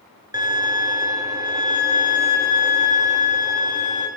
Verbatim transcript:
(no speech)